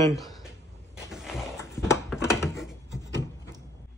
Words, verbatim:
in.